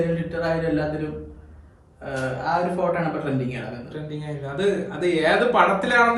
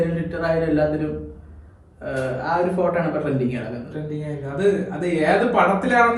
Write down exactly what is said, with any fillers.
Litre ആയാലും എല്ലാത്തിലും ആ ഒരു ഫോട്ടോ ആണ് ഇപ്പൊ ട്രെൻഡിങ് നടക്കുന്നത്. ട്രെൻഡിങ് ആയിരുന്നു. അത് അത് ഏത് പടത്തിലാണ്